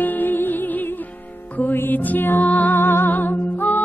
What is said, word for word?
回家。